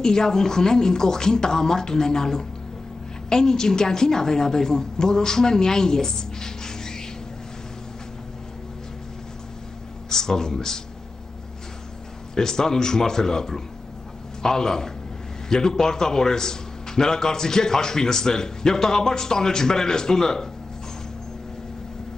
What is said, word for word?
իրավունք ունեմ իմ կողքին տղամարդ ունենալու։ Այն ինչ իմ կյանքին ա վերաբերվում, որոշում եմ միայն ես։ Սխալվում ես։ Այս տան ուրիշ մարդ էլ ապրում։ Ալլան, եւ դու պարտավոր ես նրա կարծիքի հետ հաշվի նստել եւ տղամարդ չտանել չբերել ես տունը։